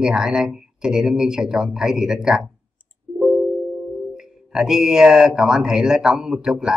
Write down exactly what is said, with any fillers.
mười hai này, cho nên là mình sẽ chọn thay thế tất cả. À, thì các bạn thấy là trong một chốc lát